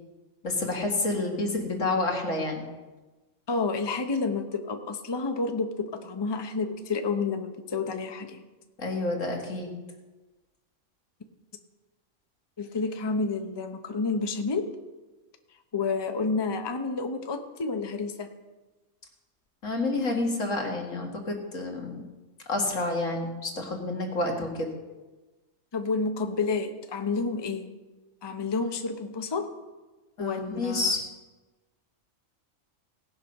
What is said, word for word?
بس بحس البيزك بتاعه احلى يعني. اه، الحاجة لما بتبقى بأصلها برضو بتبقى طعمها أحلى بكتير قوي من لما بتزود عليها حاجات. ايوه ده اكيد. قلت لك هعمل المكرونة البشاميل، وقلنا أعمل لقومة قطي ولا هريسة؟ اعملي هريسة بقى يعني، اعتقد آم، اسرع يعني، مش تاخد منك وقت وكده. طب والمقبلات أعمل لهم إيه؟ أعمل لهم شوربة بصل آه، ولا؟ ماشي.